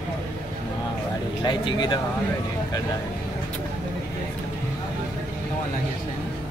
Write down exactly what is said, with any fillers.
हाँ वाली इलायची की तो हाँ कर रहा है।